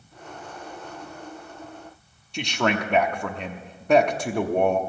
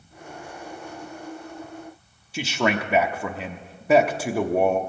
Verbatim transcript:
She shrank back from him, back to the wall.